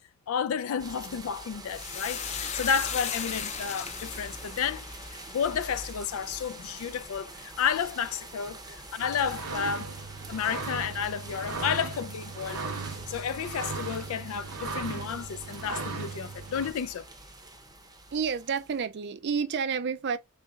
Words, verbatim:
all the realm of the Walking Dead, right? So that's one eminent um, difference. But then both the festivals are so beautiful. I love Mexico. I love um, America, and I love Europe. I love complete world. So every festival can have different nuances, and that's the beauty of it. Don't you think so? Yes, definitely. Each and every fe-